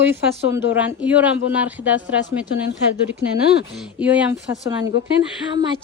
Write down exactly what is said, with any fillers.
ای فسون دارن ایو هم با نرخ دسترس میتونین خریداری کنین ایو هم فسونن نگاه کنین همه